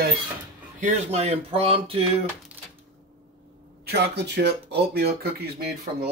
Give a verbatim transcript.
Guys, here's my impromptu chocolate chip oatmeal cookies made from the